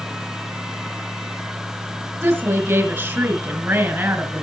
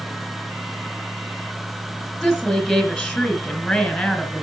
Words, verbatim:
Cicely gave a shriek and ran out of the